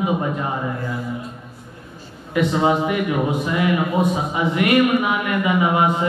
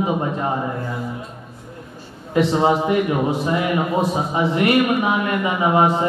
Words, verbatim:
तो बचा रहे हैं। इस वास्ते जो हुसैन उस अजीम नाने दा नवासा